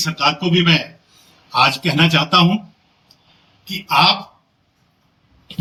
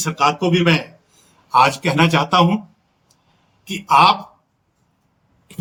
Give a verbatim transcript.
सरकार को भी मैं आज कहना चाहता हूं कि आप